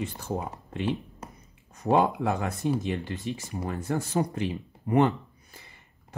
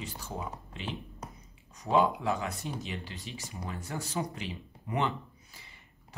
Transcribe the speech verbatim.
plus trois prime fois la racine de deux x moins un sans prime moins.